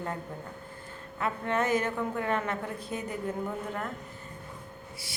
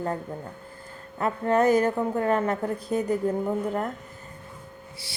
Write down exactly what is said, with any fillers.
লাগবে না। আপনারা এরকম করে রান্না করে খেয়ে দেখবেন বন্ধুরা।